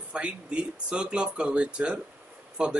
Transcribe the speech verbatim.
find the circle of curvature for the